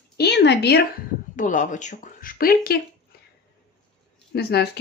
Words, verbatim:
І набір булавочок. Шпильки. Не знаю, скільки